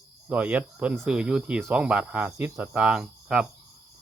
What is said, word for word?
ร้อยเอ็ดเพิ่นซื้ออยู่ที่สองบาทห้าสิบสตางค์ครับ